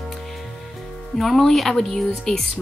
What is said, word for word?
Normally I would use a small